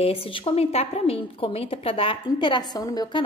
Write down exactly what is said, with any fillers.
Esquece de comentar para mim, comenta para dar interação no meu canal.